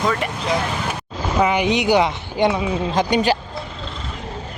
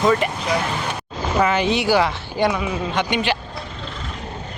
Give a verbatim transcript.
ಹೊರಟೆ ಈಗ ಏನೊಂದು ಹತ್ತು ನಿಮಿಷ